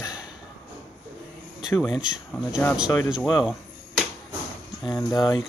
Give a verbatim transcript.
two inch on the job site as well. And uh, you